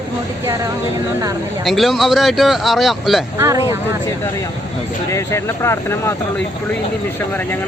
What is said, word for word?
എങ്കിലും അവരായിട്ട് അറിയാം അല്ലേ? സുരേഷേട്ടന്റെ പ്രാർത്ഥന മാത്രമേ ഉള്ളൂ ഇപ്പോഴും ഈ നിമിഷം വരെ ഞങ്ങൾ